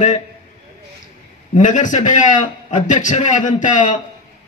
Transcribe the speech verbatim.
ನಗರಸಭೆಯ ಅಧ್ಯಕ್ಷರು ಆದಂತ